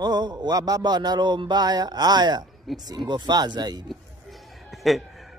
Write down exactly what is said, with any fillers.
Oh, wa baba wana roho mbaya. Haya, single father hili.